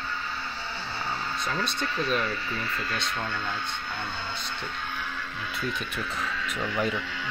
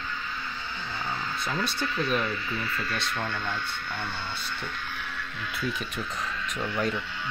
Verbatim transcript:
Um, so I'm going to stick with a green for this one, and I, I don't know, I'll stick and tweak it to, to a lighter